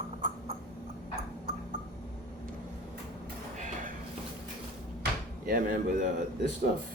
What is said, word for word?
Yeah, man, but uh, this stuff